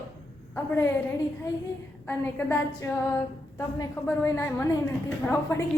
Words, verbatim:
આપણે રેડી થઈ ગઈ અને કદાચ તમને ખબર હોય ને મને નથી પણ પડી ગઈ